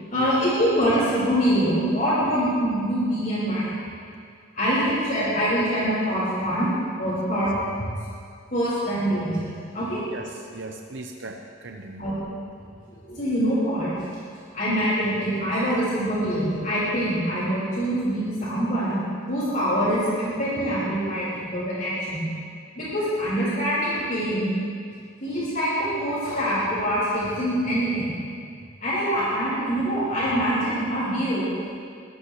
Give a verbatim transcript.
Uh, if you were a superhero, what would you be and why? I will share. I will share my thoughts one. Both thoughts first, then the answer. Okay. Yes, yes, please con- continue. Uh, so you know what? I imagine if I were a superhero, I think I would choose being someone whose power is empathy amplified into connection. Because understanding pain feels like the first step towards fixing anything. And I, I, you know, I imagine a hero